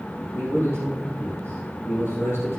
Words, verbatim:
We put it in practice. We also have to